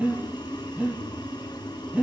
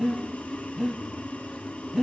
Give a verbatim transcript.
(no speech)